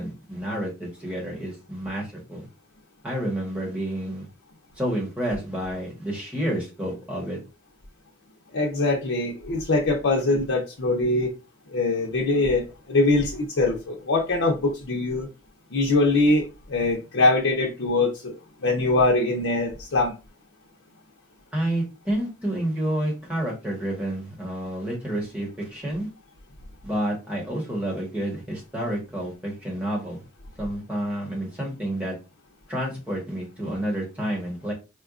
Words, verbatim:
narratives together is masterful. I remember being so impressed by the sheer scope of it. Exactly. It's like a puzzle that slowly uh, really uh, reveals itself. What kind of books do you usually uh, gravitated towards when you are in a slump? I tend to enjoy character driven uh, literacy fiction, but I also love a good historical fiction novel. Sometime, I mean, something that transports me to another time and place.